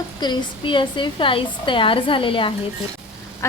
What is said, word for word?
Crispy असे fries तयार झालेले आहेत.